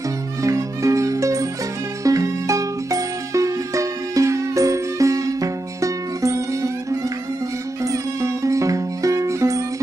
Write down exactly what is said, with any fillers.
(no speech)